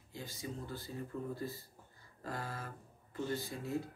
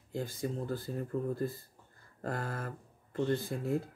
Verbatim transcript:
FC মধ্য শ্রেণীর পূর্ববর্তী পূর্ব শ্রেণীর